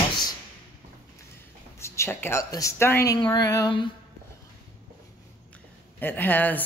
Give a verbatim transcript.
Let's check out this dining room. It has